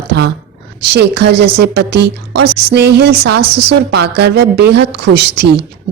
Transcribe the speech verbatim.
था। शेखर जैसे पति और स्नेहिल सास ससुर पाकर वह बेहद खुश थी।